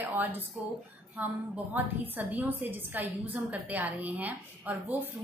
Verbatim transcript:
और जिसको हम बहुत ही सदियों से जिसका यूज़ हम करते आ रहे हैं, और वो फ्रूट